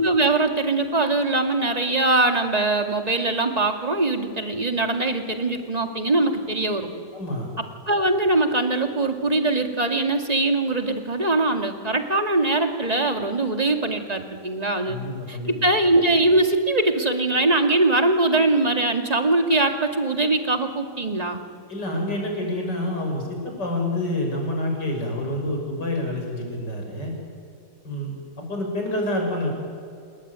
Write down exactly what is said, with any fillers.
இப்போ விவரம் தெரிஞ்சப்போ அதுவும் இல்லாமல் நிறையா நம்ம மொபைல்லலாம் பார்க்குறோம். இது தெரி இது நடந்தால் இது தெரிஞ்சிருக்கணும் அப்படிங்கிறது நமக்கு தெரிய வரும். ஆமா. அப்போ வந்து நமக்கு அந்த அளவுக்கு ஒரு புரிதல் இருக்காது. என்ன செய்யணுங்கிறது இருக்காது. ஆனால் அந்த கரெக்டான நேரத்தில் அவர் வந்து உதவி பண்ணியிருக்காரு பார்த்தீங்களா? அது கண்டிப்பா, கண்டிப்பா. இப்போ இந்த இவங்க சித்தி வீட்டுக்கு சொன்னீங்களா? ஏன்னா அங்கேருந்து வரும்போது தான் இந்த மாதிரி இருந்துச்சு. அவங்களுக்கு யாருக்காச்சும் உதவிக்காக கூப்பிட்டீங்களா? இல்ல அங்க என்ன கேட்டீங்கன்னா, அவங்க சித்தப்பா வந்து நம்ம நாட்டிலே இல்ல. அவர் வந்து ஒரு துபாய்ல வேலை செஞ்சுட்டு இருந்தாரு. ம். அப்போ அந்த பெண்கள் தான் இருப்பாங்கல்ல.